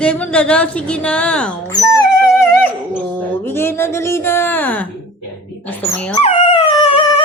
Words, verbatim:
Bigay mo na daw. Sige na. Oh, bigay na. Dali na. Gusto mo yun?